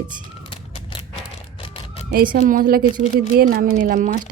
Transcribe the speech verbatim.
এইসব মশলা কিছু কিছু দিয়ে নামিয়ে নিলাম। মাছটা